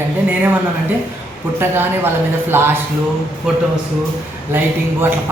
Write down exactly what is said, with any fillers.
అంటే నేనేమన్నానంటే పుట్టగానే వాళ్ళ మీద ఫ్లాష్లు, ఫొటోస్, లైటింగ్ అట్లా